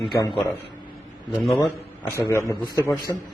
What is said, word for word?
Income করার। ধন্যবাদ, আশা করি আপনি বুঝতে পারছেন।